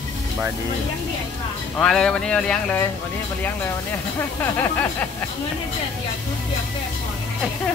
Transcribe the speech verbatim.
สบายดีเลี้ยงเดี่ยวดีกว่ามาเลยวันนี้เราเลี้ยงเลยวันนี้มาเลี้ยงเลยวันนี้เงินให้เสร็จเดี๋ยวชุดเดียวแจกก่อน